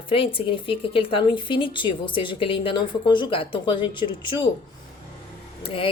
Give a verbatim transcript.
frente significa que ele tá no infinitivo, ou seja, que ele ainda não foi conjugado. Então, quando a gente tira o to, é